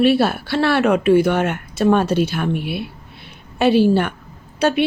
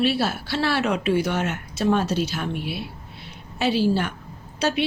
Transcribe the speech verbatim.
လေးကခဏတော့တွေ့သွားတာကျမသတိထားမိတယ်။အဲ့ဒီနောက်တပ်ပြ